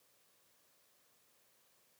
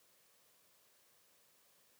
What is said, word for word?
(no speech)